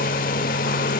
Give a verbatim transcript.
(no speech)